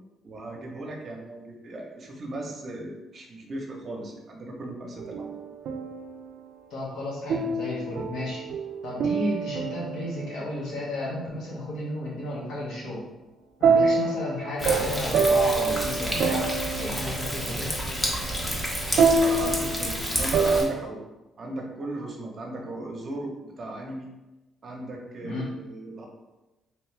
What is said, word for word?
وهجيبه لك يعني هجيب- يعني شوف المقاس، مش مش بيفرق خالص يعني، عندنا كل المقاسات اللي طب خلاص، حلو زي الفل، ماشي. طب دي تيشيرتات بيزك قوي وساده، ممكن مثلا اخد لي منهم اتنين ولا حاجه للشغل. ما عندكش مثلا حاجه فيها طباعه وليزر بتاع اي حاجه خفيفه كده؟ عندك. الرسومات عندك اهو، عندك كل الرسومات عندك اهو، زورو بتاع انمي، عندك امم. آه،